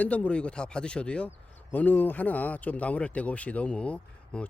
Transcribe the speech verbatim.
랜덤으로 이거 다 받으셔도요, 어느 하나 좀 나무랄 데가 없이 너무 어,